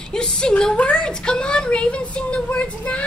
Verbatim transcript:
You sing the words. Come on, Raven, sing the words now.